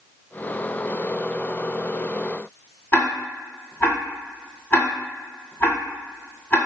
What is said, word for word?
(no speech)